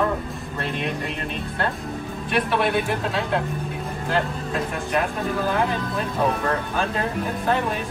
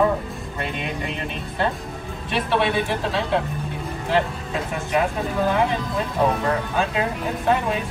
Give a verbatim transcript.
radiate a unique scent, just the way they did the night that, that Princess Jasmine and Aladdin went over, under, and sideways.